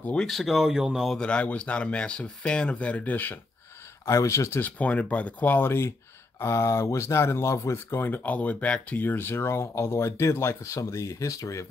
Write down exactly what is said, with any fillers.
A couple of weeks ago, you'll know that I was not a massive fan of that edition. I was just disappointed by the quality. Uh, was not in love with going to, all the way back to year zero, although I did like some of the history of that.